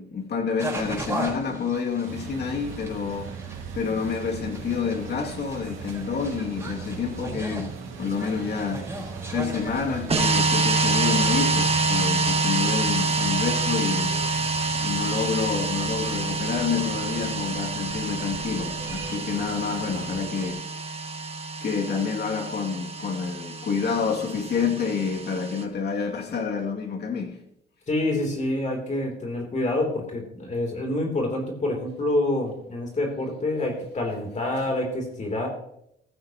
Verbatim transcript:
Un par de veces a la semana puedo ir a una piscina ahí, pero, pero no me he resentido del brazo, del tendón, y desde tiempo que por lo menos ya tres semanas que se y, y no logro, no logro recuperarme todavía como para sentirme tranquilo. Así que nada más, bueno, para que, que también lo hagas con, con el cuidado suficiente y para que no te vaya a pasar lo mismo que a mí. Sí, sí, sí, hay que tener cuidado porque es, es muy importante, por ejemplo, en este deporte hay que calentar, hay que estirar.